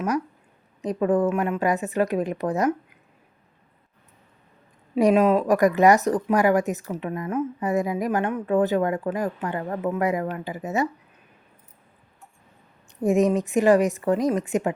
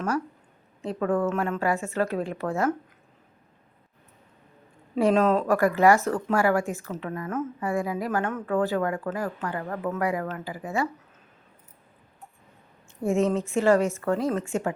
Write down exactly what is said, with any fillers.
ఇప్పుడు మనం ప్రాసెస్లోకి వెళ్ళిపోదాం. నేను ఒక గ్లాసు ఉప్మా రవ్వ తీసుకుంటున్నాను. అదేనండి మనం రోజు వాడుకునే ఉప్మా రవ్వ, బొంబాయి రవ్వ అంటారు కదా. ఇది మిక్సీలో వేసుకొని మిక్సీ పట్టు